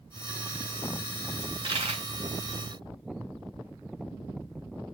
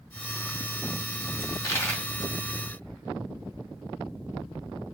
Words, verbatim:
(no speech)